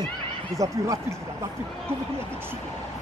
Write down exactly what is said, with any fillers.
Desafio rápido, rápido. Como que ele é que